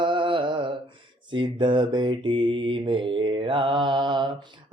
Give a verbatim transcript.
सिद्ध बेटी मेळा